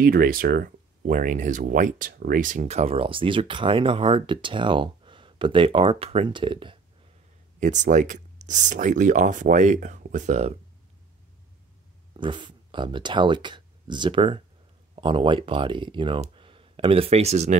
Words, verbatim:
speed racer wearing his white racing coveralls. These are kind of hard to tell, but they are printed. It's like slightly off-white with a, a metallic zipper on a white body, you know. I mean, the face isn't